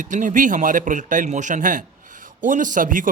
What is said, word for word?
जितने भी हमारे प्रोजेक्टाइल मोशन हैं उन सभी को